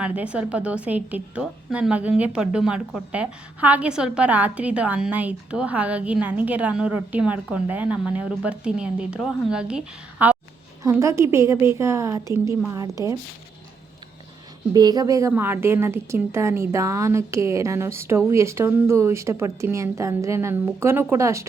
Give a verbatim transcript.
ಮಾಡಿದೆ. ಸ್ವಲ್ಪ ದೋಸೆ ಇಟ್ಟಿತ್ತು, ನನ್ನ ಮಗನಿಗೆ ಪಡ್ಡು ಮಾಡಿಕೊಟ್ಟೆ. ಹಾಗೆ ಸ್ವಲ್ಪ ರಾತ್ರಿದು ಅನ್ನ ಇತ್ತು, ಹಾಗಾಗಿ ನನಗೆ ನಾನು ರೊಟ್ಟಿ ಮಾಡಿಕೊಂಡೆ. ನಮ್ಮ ಮನೆಯವರು ಬರ್ತೀನಿ ಅಂದಿದ್ರು, ಹಾಗಾಗಿ ಹಾಗಾಗಿ ಬೇಗ ಬೇಗ ತಿಂಡಿ ಮಾಡಿದೆ. ಬೇಗ ಬೇಗ ಮಾಡಿದೆ ಅನ್ನೋದಕ್ಕಿಂತ ನಿಧಾನಕ್ಕೆ ನಾನು ಸ್ಟವ್ ಎಷ್ಟೊಂದು ಇಷ್ಟಪಡ್ತೀನಿ ಅಂತ ಅಂದರೆ ನನ್ನ ಮುಖನೂ ಕೂಡ ಅಷ್ಟು